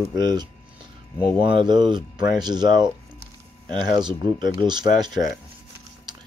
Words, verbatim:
is when one of those branches out and has a group that goes fast track.